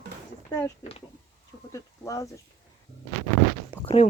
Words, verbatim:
Зі стежкою. Чого ти тут лазиш? Покрив